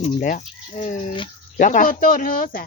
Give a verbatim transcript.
แล้วเออแล้วก็โตโตเธอซะ